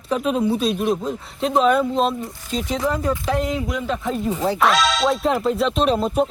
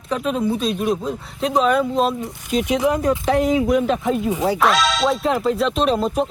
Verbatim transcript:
કરતો તો હું તો જોડે તે દોડે હું આમ ચેચે દો ને તો કઈ ગુલામ તા ખાઈ ગયું વાયકર વાયકર પછી જતો રહ્યો ચોક